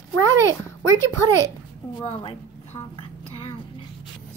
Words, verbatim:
Rabbit, where'd you put it? Whoa, I popped down.